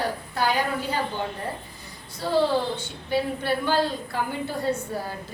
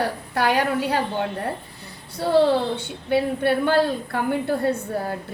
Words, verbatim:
Tayar only have born there. So she, when Perumal come into his uh,